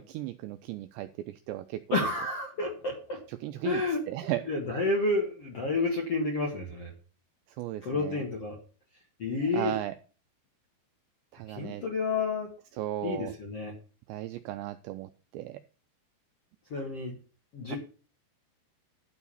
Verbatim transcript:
筋肉の筋に変えてる人が結構いると貯金貯金っつっていや、だいぶ、だいぶ貯金できますね、それ。そうですね。プロテインとか。えー、はい。ただね、筋トレはいいですよね。大事かなって思って。ちなみに、じゅっ